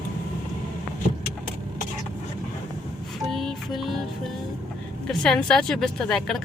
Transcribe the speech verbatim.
full full full ఇక్కడ censor చూపిస్తుంది ఎక్కడ